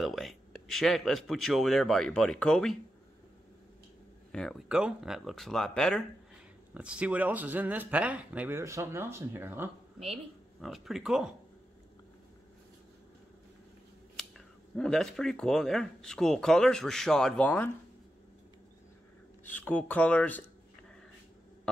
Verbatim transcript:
the way. Shaq, let's put you over there by your buddy Kobe. There we go. That looks a lot better. Let's see what else is in this pack. Maybe there's something else in here, huh? Maybe. That was pretty cool. Oh, that's pretty cool there. School colors, Rashad Vaughn. School colors,